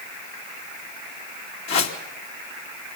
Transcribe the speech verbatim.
(no speech)